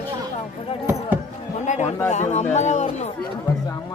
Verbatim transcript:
கொண்டாடி வரணும்.